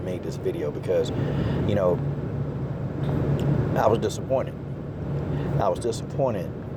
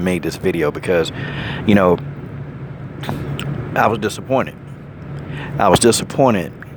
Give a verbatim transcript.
made this video because, you know, I was disappointed. I was disappointed